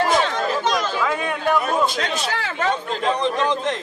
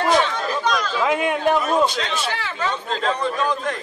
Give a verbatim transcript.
Right hand, left hook. That was all day.